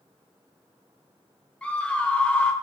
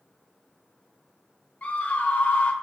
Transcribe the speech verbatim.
(no speech)